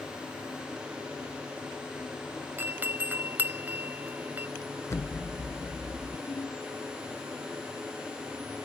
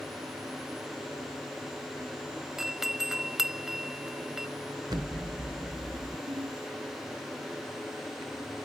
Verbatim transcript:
(no speech)